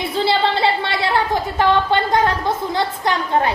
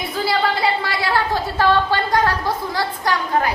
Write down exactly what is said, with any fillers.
जुन्या बंगल्यात माझ्या राहत होते तेव्हा पण घरात बसूनच काम करायचे.